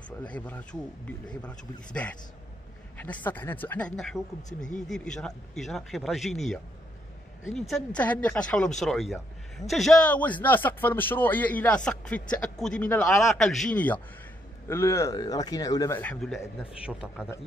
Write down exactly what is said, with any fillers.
العبرة العبرة بالإثبات. حنا استطعنا، حنا عندنا حكم تمهيدي بإجراء إجراء خبرة جينية، يعني انتهى النقاش حول المشروعية، تجاوزنا سقف المشروعية إلى سقف التأكد من العراقة الجينية. راه كاين علماء الحمد لله عندنا في الشرطة القضائية